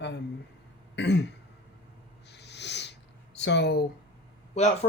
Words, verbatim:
Um, so, without further